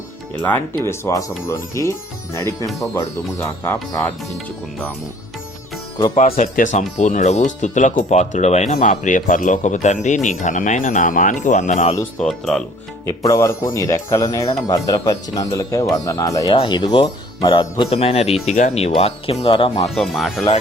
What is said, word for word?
ఇలాంటి విశ్వాసంలోనికి నడిపింపబడుదుముగాక. ప్రార్థించుకుందాము. కృపా సత్య సంపూర్ణుడవు, స్తుతులకు పాత్రుడవైన మా ప్రియ పరలోకపు తండ్రి, నీ ఘనమైన నామానికి వందనాలు, స్తోత్రాలు. ఇప్పటి వరకు నీ రెక్కల నీడన భద్రపరిచినందులకే వందనాలయ్యా. ఇదిగో మరి అద్భుతమైన రీతిగా నీ వాక్యం ద్వారా మాతో మాట్లాడి